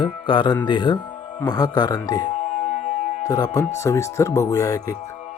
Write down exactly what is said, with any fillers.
कारणदेह, महाकारणदेह. तर आपण सविस्तर बघूया एक एक.